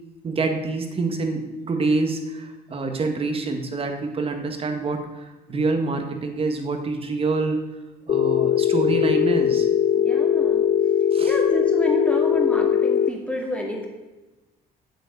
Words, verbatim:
get these things in today's uh, generation, so that people understand what real marketing is, what the real uh, storyline is. Yeah. Yeah. So when you talk about marketing, people do anything